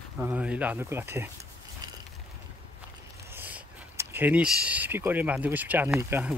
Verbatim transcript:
어, 일로 안 올 것 같아. 괜히 시비거리를 만들고 싶지 않으니까